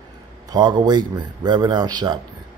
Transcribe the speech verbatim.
Parker Wakeman, Reverend Al Sharpton.